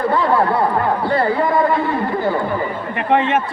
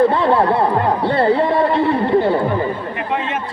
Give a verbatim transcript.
Dá, dá, dá. Lê, e era o que ele